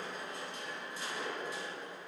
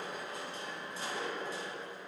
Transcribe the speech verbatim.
(no speech)